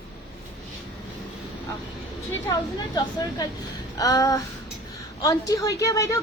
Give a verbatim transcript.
three থাউজেণ্ডৰ টচৰ কাল অন্তি শইকীয়া বাইদেউ